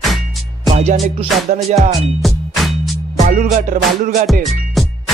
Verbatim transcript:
ভাইজান একটু সাবধানে যান। বালুরঘাটের বালুরঘাটের